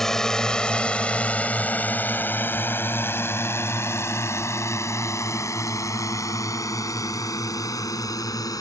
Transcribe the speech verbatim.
(no speech)